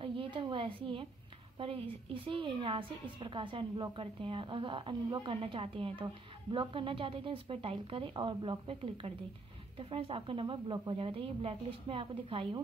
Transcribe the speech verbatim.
ये तो वो ऐसी ही है, पर इसे यहाँ से इस प्रकार से अनब्लॉक करते हैं। अगर अनब्लॉक करना चाहते हैं तो ब्लॉक करना चाहते हैं तो इस पर टाइप करें और ब्लॉक पे क्लिक कर दें, तो फ्रेंड्स आपका नंबर ब्लॉक हो जाएगा। तो ये ब्लैक लिस्ट में आपको दिखाई हूँ